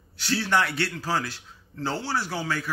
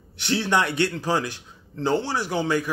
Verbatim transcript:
She's not getting punished. No one is going to make her